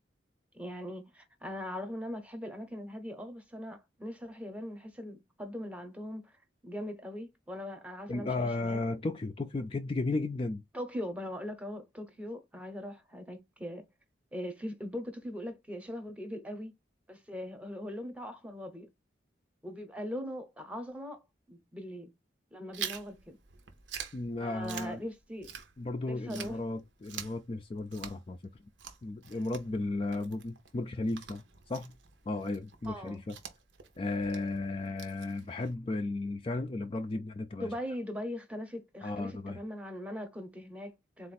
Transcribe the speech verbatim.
يعني انا على الرغم ان انا بحب الاماكن الهاديه اه، بس انا نفسي اروح اليابان من حيث التقدم اللي عندهم جامد قوي، وانا انا عارفه ان انا مش هعيش هناك. آه طوكيو، طوكيو بجد جميله جدا. طوكيو، ما انا بقول لك اهو طوكيو انا عايزه اروح هناك. آه، في برج طوكيو بيقول لك شبه برج ايفل قوي، بس آه، هو اللون بتاعه احمر وابيض، وبيبقى لونه عظمه بالليل لما بينور كده. لا فنفسي برضو نفسي اروح. الامارات، الامارات نفسي برضو اروح على فكره. الامارات بالبرج خليفه صح؟ اه ايوه برج اه، خليفه. آه بحب ال- فعلا الابراج دي بجد بتبقى. دبي دبي اختلفت اه اختلفت دبي. تماما عن ما انا كنت هناك.